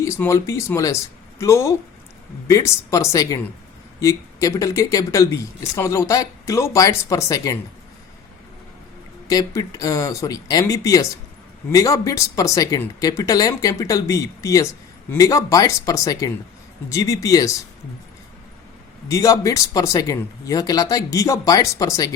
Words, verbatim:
Small P small S, kilo bits पर second, ये capital के कैपिटल बी, इसका मतलब होता है किलो बाइट्स पर second. कैपिट sorry M B P S, mega bits पर second, capital M capital B P S, mega bytes पर second. G B P S, giga bits पर सेकेंड, यह कहलाता है गीगा बाइट्स पर सेकेंड।